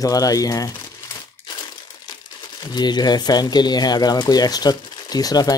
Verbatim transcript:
वगैरह आई हैं। ये जो है फ़ैन के लिए हैं, अगर हमें कोई एक्स्ट्रा तीसरा फ़ैन